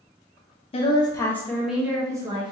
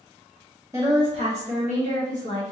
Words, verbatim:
Little is past the remainder of his life.